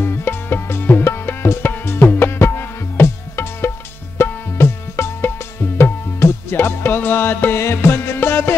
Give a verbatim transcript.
ऊंचा पवा दे बंगला